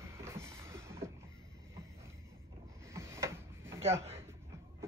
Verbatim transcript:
Go.